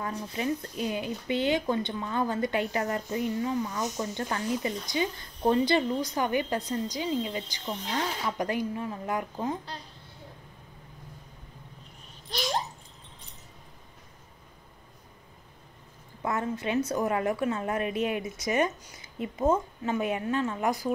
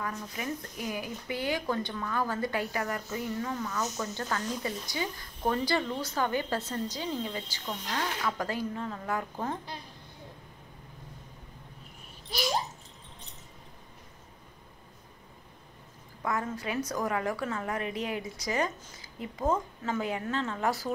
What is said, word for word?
பாருங்க फ्रेंड्स இப்பயே கொஞ்சம் மாவு வந்து டைட்டா தான் இருக்கு இன்னும் மாவு கொஞ்சம் தண்ணி தெளிச்சு கொஞ்சம் லூசாவே பிசைஞ்சு நீங்க வெச்சுக்கோங்க அப்பதான் இன்னும் நல்லா இருக்கும் பாருங்க फ्रेंड्स ஓரளவுக்கு நல்லா ரெடி ஆயிடுச்சு இப்போ நம்ம எண்ணெய் நல்லா